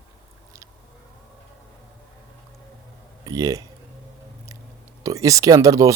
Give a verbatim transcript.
ये तो इसके अंदर दोस्तों